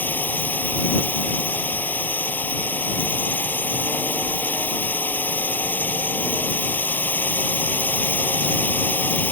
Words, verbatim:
(no speech)